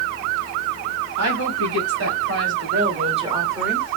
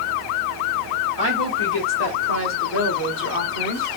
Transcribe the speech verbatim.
I hope he gets that prized available as your offering.